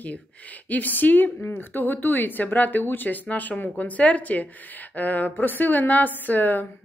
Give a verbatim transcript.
І всі, хто готується брати участь в нашому концерті, просили нас